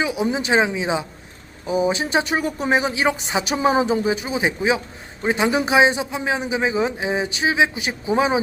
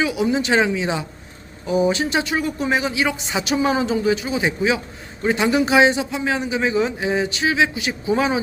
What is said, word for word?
없는 차량입니다. 어, 신차 출고 금액은 일억 사천만 원 정도에 출고됐고요. 우리 당근카에서 판매하는 금액은 칠백구십구만 원